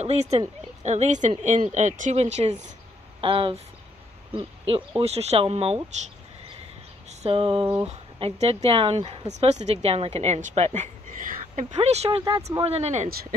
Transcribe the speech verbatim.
at least an at least an in uh, two inches of oyster shell mulch. So I dug down. I was supposed to dig down like an inch, but I'm pretty sure that's more than an inch.